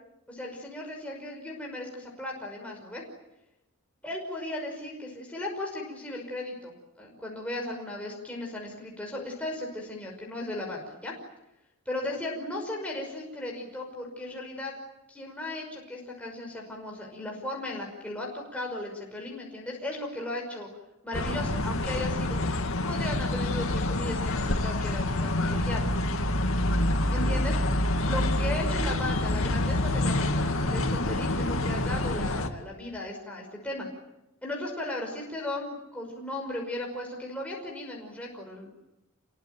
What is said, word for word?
O sea, el Señor decía, yo, yo me merezco esa plata además, ¿no ves? Él podía decir que se, se le ha puesto inclusive el crédito. Cuando veas alguna vez quiénes han escrito eso, está este señor, que no es de la banda, ¿ya? Pero decía, no se merece el crédito porque en realidad quien ha hecho que esta canción sea famosa y la forma en la que lo ha tocado Led Zeppelin, ¿me entiendes? Es lo que lo ha hecho maravilloso, aunque haya sido, podrían haber sido que era una mundial, ¿me entiendes? Lo que es la banda, la grandeza de la Led Zeppelin es lo que ha dado la, la vida a, esta, a este tema. En otras palabras, si este don con su nombre hubiera puesto, que lo había tenido en un récord,